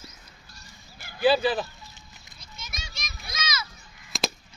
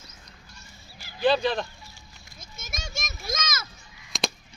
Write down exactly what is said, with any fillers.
gap ज्यादा